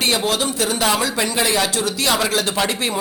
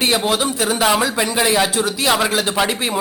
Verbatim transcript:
போதும் திருந்தாமல் பெண்களை அச்சுறுத்தி அவர்களது படிப்பை